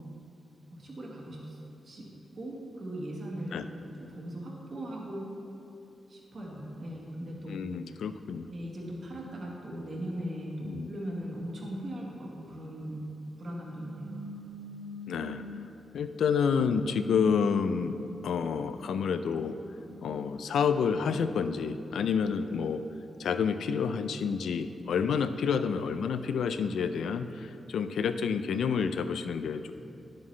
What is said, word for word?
시골에 가고 싶 싶고 그 네. 예산을 거기서 확보하고 싶어요. 네. 근데 또 음 그렇군요. 예 이제 또 팔았다가 또 내년에 또 오르면은 엄청 후회할 것 같고 그런 불안함도 있네요. 네. 일단은 지금 어 아무래도 어 사업을 하실 건지 아니면은 뭐 자금이 필요하신지 얼마나 필요하다면 얼마나 필요하신지에 대한 좀 계략적인 개념을 잡으시는 게 좀